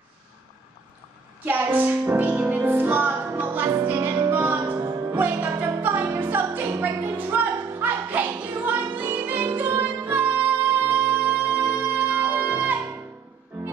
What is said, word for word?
Get beaten and slogged, molested and mobbed. Wake up to find yourself date raped and drugged. I hate you, I'm leaving, goodbye!